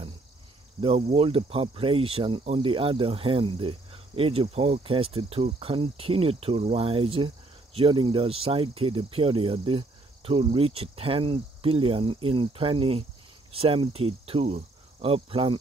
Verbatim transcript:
The world population, on the other hand, is forecast to continue to rise during the cited period to reach ten billion in twenty seventy-two, up from